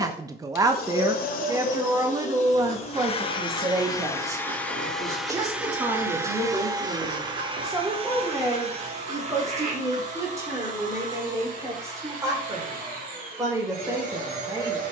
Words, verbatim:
happened to go out there after our little unpleasant visit at April's. It was just the time the dinner bell rang. So if I may, you folks did me a good turn when they made Apex too hot for me. Funny to think of, ain't it?